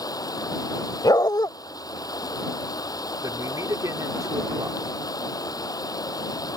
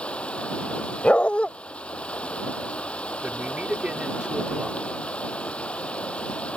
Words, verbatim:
Could we meet again at two o'clock?